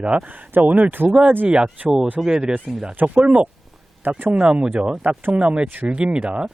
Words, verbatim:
자, 오늘 두 가지 약초 소개해 드렸습니다. 적골목, 딱총나무죠. 딱총나무의 줄기입니다.